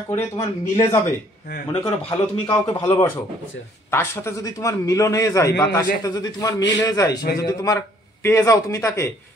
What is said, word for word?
করে তোমার মিলে যাবে, মনে করো ভালো তুমি কাউকে ভালোবাসো, তার সাথে যদি তোমার মিলন হয়ে যায় বা তার সাথে যদি তোমার মিল হয়ে যায়, সে যদি তোমার পেয়ে যাও তুমি তাকে,